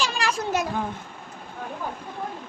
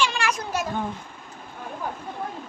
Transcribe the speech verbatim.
কেমন আসুন গেল। হ্যাঁ